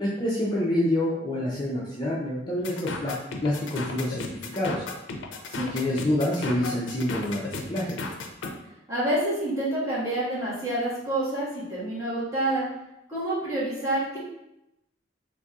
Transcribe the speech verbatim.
Es que siempre el vídeo o en la serie inoxidable, o tal vez nuestro pla- plástico tuvo significados. Si tienes dudas, revisa el símbolo de reciclaje. A veces intento cambiar demasiadas cosas y termino agotada. ¿Cómo priorizar qué